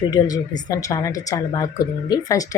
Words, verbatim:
వీడియోలు చూపిస్తాను. చాలా అంటే చాలా బాగా కుదిరింది. ఫస్ట్